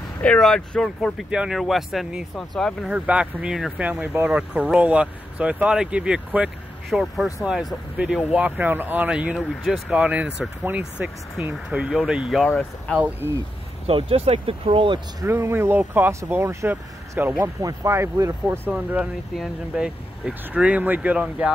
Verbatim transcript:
Hey Rod, Jordan Korpic down here, West End Nissan. So I haven't heard back from you and your family about our Corolla. So I thought I'd give you a quick, short, personalized video walk around on a unit we just got in. It's our twenty sixteen Toyota Yaris L E. So just like the Corolla, extremely low cost of ownership. It's got a one point five liter four cylinder underneath the engine bay. Extremely good on gas.